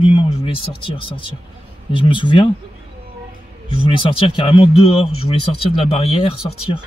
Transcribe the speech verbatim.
Je voulais sortir, sortir. Et je me souviens, je voulais sortir carrément dehors. Je voulais sortir de la barrière, sortir.